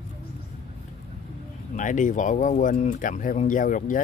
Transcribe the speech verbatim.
Nãy đi vội quá quên cầm theo con dao gọt giấy.